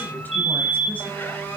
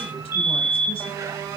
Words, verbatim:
to be more explicit.